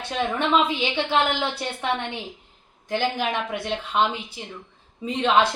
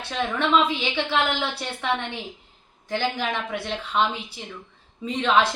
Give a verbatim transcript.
లక్షల రుణమాఫీ ఏకకాలంలో చేస్తానని తెలంగాణ ప్రజలకు హామీ ఇచ్చిండ్రు. మీరు ఆశ